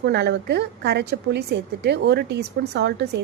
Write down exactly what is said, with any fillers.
spoon அளவுக்கு கரைச்ச புளி சேர்த்துட்டு ஒரு டீஸ்பூன் சால்ட்டு சேர்த்து